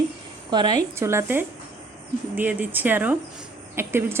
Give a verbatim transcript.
কড়াই চুলাতে দিয়ে দিচ্ছি আরও এক টেবিল